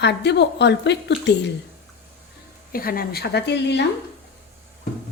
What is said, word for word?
আর দেব অল্প একটু তেল। এখানে আমি সাদা তেল দিলাম।